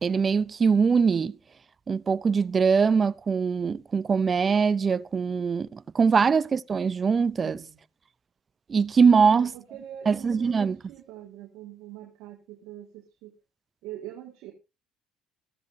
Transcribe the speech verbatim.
ele meio que une um pouco de drama com com comédia, com com várias questões juntas, e que Nossa, mostra vou querer, vou essas querer assistir, dinâmicas. Bárbara. Vou, vou marcar aqui para eu assistir. Eu, eu não tinha.